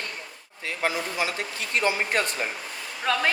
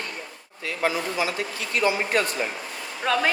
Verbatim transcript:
বা নুডলস বানাতে কী কী raw materials লাগে? র